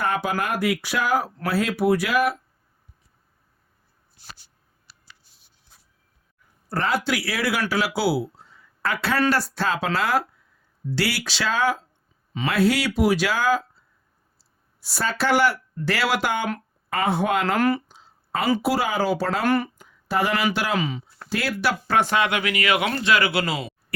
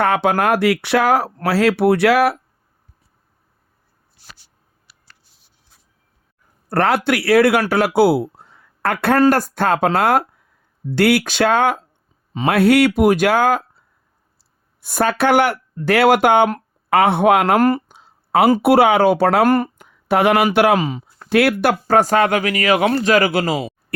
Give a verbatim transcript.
స్థాపన, దీక్ష, మహేపూజ, రాత్రి ఏడు గంటలకు అఖండ స్థాపన, దీక్ష, మహీపూజ, సకల దేవతా ఆహ్వానం, అంకురారోపణం, తదనంతరం తీర్థ ప్రసాద వినియోగం జరుగును.